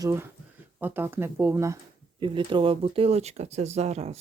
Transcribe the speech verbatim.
Отак неповна півлітрова бутилочка, це зараз